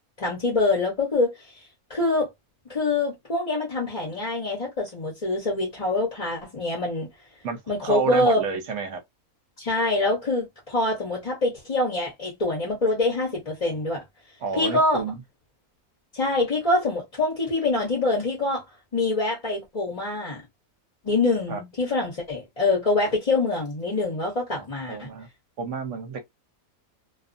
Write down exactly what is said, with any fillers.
ทำที่เบิร์นแล้วก็คือคือคือพวกนี้มันทำแผนง่ายไงถ้าเกิดสมมติซื้อ Swiss Travel Plus เนี้ยมันมันมัน cover หมดเลยใช่ไหมครับใช่แล้วคือพอสมมติถ้าไปเที่ยวเนี้ยไอตั๋วเนี้ยมันก็ลดได้ห้าสิบเปอร์เซ็นต์ด้วยพี่ก็ใช่พี่ก็สมมติช่วงที่พี่ไปนอนที่เบิร์นพี่ก็มีแวะไปโคม่านิดหนึ่งที่ฝรั่งเศสเออก็แวะไปเที่ยวเมืองนิดหนึ่งแล้วก็กลับมาโคม่าเมืองเล็ก